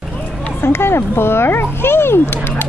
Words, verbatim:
Some kind of boar? Hey!